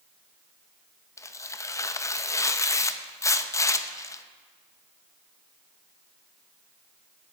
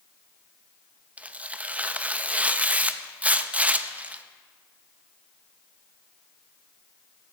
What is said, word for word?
(no speech)